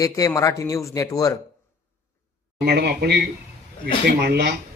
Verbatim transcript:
ए के Marathi news network. Madam, आपण विषय मांडला